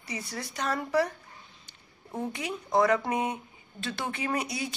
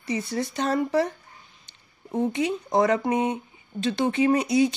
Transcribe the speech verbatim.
तीसरे स्थान पर ऊ की और अपनी जुतुकी में ई